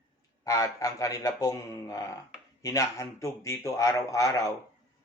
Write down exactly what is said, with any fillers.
At ang kanila pong uh, hinahandog dito araw-araw